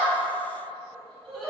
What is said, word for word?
(no speech)